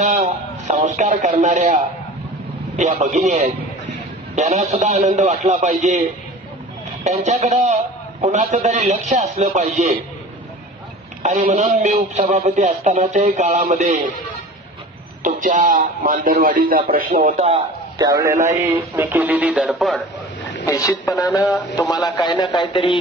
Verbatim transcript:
संस्कार करणाऱ्या या भगिनी आहेत, यांना सुद्धा आनंद वाटला पाहिजे, त्यांच्याकडं कुणाचं तरी लक्ष असलं पाहिजे. आणि म्हणून मी उपसभापती असतानाच्याही काळामध्ये तुमच्या मानधनवाढीचा प्रश्न होता, त्यावेळेलाही मी केलेली धडपड निश्चितपणानं तुम्हाला काही ना काहीतरी